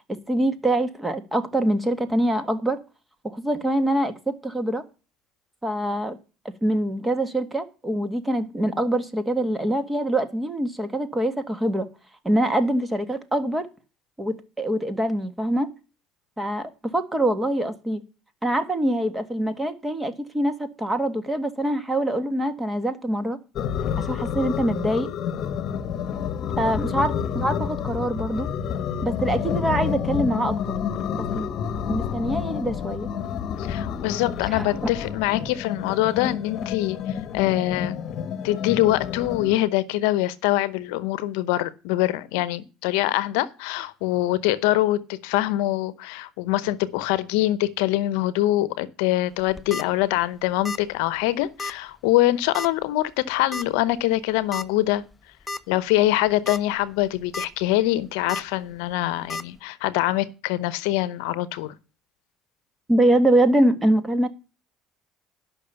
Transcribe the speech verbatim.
السي في بتاعي في اكتر من شركة تانية اكبر، وخصوصا كمان ان انا كسبت خبرة ف من كذا شركة، ودي كانت من اكبر الشركات اللي اللي انا فيها دلوقتي، دي من الشركات الكويسة كخبرة ان انا اقدم في شركات اكبر وت... وتقبلني، فاهمة؟ فبفكر والله اصلي انا عارفة ان هيبقى في المكان التاني اكيد في ناس هتتعرض وكده، بس انا هحاول اقوله ان انا تنازلت مرة عشان حسيت ان انت متضايق. فمش عارف مش عارفة اخد قرار برضو، بس الاكيد ان انا عايزة اتكلم معاه اكتر، بس مستنياه يهدى شوية. بالظبط، انا بتفق معاكي في الموضوع ده ان انتي آه تديله وقته ويهدى كده ويستوعب الامور ببر ببر يعني بطريقه اهدى، وتقدروا تتفاهموا، ومثلا تبقوا خارجين تتكلمي بهدوء، ت- تودي الاولاد عند مامتك او حاجه، وان شاء الله الامور تتحل. وانا كده كده موجوده، لو في اي حاجه تانية حابه تبي تحكيها لي، انتي عارفه ان انا يعني هدعمك نفسيا على طول. بجد بجد الم- المكالمة